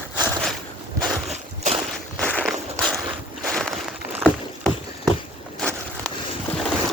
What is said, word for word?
(no speech)